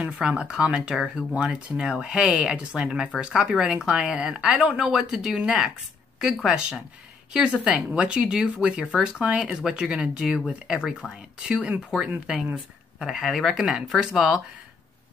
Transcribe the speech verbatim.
from a commenter who wanted to know, hey, I just landed my first copywriting client and I don't know what to do next. Good question. Here's the thing. What you do with your first client is what you're going to do with every client. Two important things that I highly recommend. First of all,